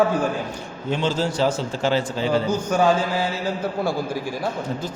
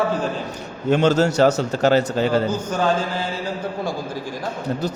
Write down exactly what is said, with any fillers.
emergency असेल तर करायचं काय एखाद्या दुसरं आले नाही आणि नंतर पुन्हा कोणतरी केले ना आपण